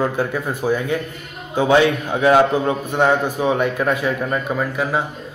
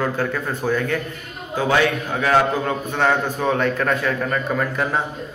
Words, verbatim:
Upload करके फिर सो जाएंगे। तो भाई अगर आपको ब्लॉग पसंद आया तो इसको लाइक करना, शेयर करना, कमेंट करना।